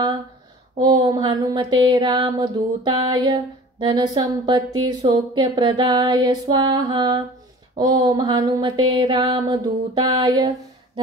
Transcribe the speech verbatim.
ओम हनुमते रामदूताय धनसंपत्ति सौख्यप्रदाय स्वाहा। ओम हनुमते रामदूताय